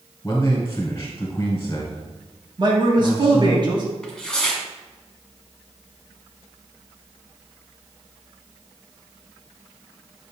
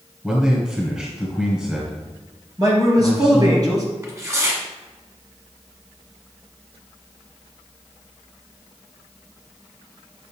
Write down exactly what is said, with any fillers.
When they had finished, the queen said, "My room is full of angels."